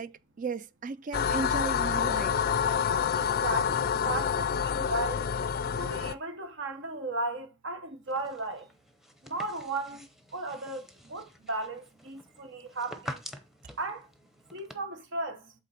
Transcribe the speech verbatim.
Like, yes, I can enjoy my life. Exactly, that's the dream, right? To be able to handle life and enjoy life. Not one or other, both balanced, peacefully, happy, and free from stress.